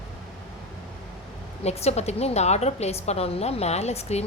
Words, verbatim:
next பார்த்திங்கன்னா இந்த order place பண்ணணுன்னா மேலே ஸ்க்ரீன்